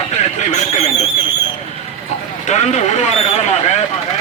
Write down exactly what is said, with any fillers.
விளக்க வேண்டும். தொடர்ந்து ஒரு வார காலமாக